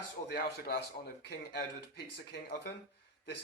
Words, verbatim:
or the outer glass on a King Edward Pizza King oven.